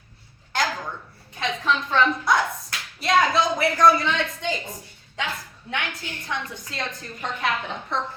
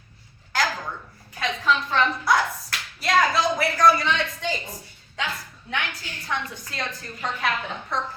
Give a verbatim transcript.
ever has come from us. Yeah, go, way to go, United States. That's nineteen tons of C O two per capita per